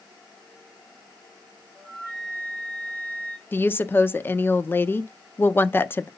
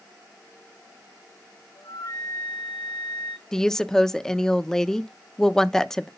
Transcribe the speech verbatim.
Do you suppose that any old lady will want that to